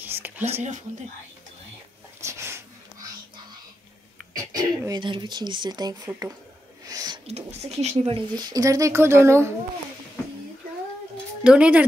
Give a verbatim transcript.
किसके पास मेरा फोन दे। इधर भी खींच देते हैं एक फोटो, दूर से खींचनी पड़ेगी। इधर देखो दोनों दोनों इधर